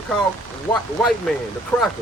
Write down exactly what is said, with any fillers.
called White, White Man, the Cracker.